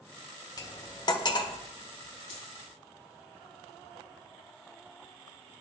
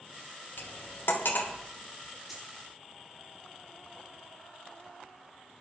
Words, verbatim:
(no speech)